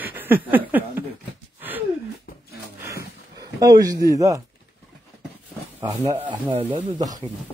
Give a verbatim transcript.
او جديد ها احنا احنا لا ندخن.